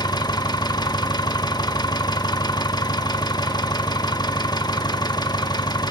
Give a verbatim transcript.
(no speech)